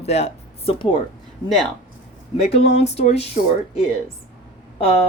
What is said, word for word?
that support. Now, make a long story short is, uh,